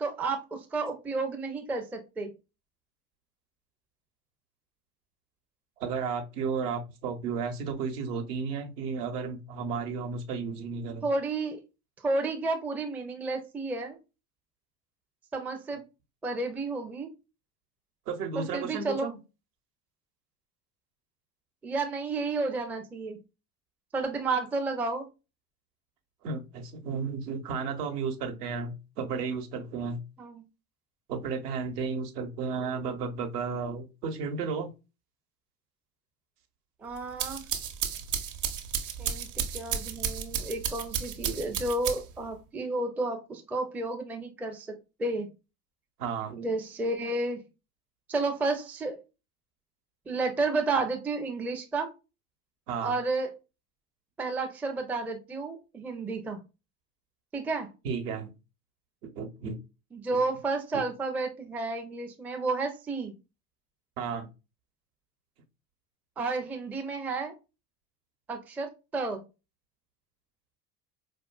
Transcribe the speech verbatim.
तो आप उसका उपयोग नहीं कर सकते। अगर आपकी और आप उसका उपयोग, ऐसी तो कोई चीज होती ही नहीं है कि अगर हमारी हो हम उसका यूज ही नहीं करें। थोड़ी थोड़ी क्या, पूरी मीनिंगलेस ही है, समझ से परे भी होगी। तो फिर दूसरा क्वेश्चन पूछो। या नहीं, यही हो जाना चाहिए, थोड़ा दिमाग तो लगाओ। ऐसे तो खाना तो हम यूज करते हैं, कपड़े यूज करते हैं, हाँ। कपड़े पहनते हैं, यूज करते हैं, ब, ब, ब, ब, कुछ हिंट दो। हिंट क्या दूं? एक कौन सी चीज है जो आपकी हो तो आप उसका उपयोग नहीं कर सकते? हाँ जैसे, चलो फर्स्ट लेटर बता देती हूँ इंग्लिश का, हाँ। और पहला अक्षर बता देती हूँ हिंदी का, ठीक है? ठीक है। जो फर्स्ट अल्फाबेट है इंग्लिश में वो है सी, हाँ। और हिंदी में है अक्षर त।